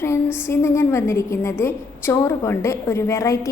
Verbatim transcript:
friends, ഇന്ന് ഞാൻ വന്നിരിക്കുന്നത് ചോറ് കൊണ്ട് ഒരു വെറൈറ്റി